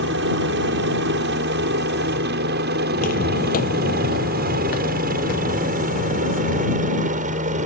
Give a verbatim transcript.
(no speech)